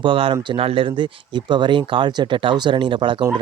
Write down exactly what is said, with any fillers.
உபகாரம் சின்ன நாள்லேருந்து இப்போ வரையும் கால் சட்டை டவுசர் அணிகிற பழக்கம் உண்டு.